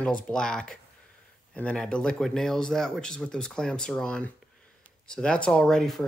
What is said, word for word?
handle's black. And then I had to liquid nails that, which is what those clamps are on. So that's all ready for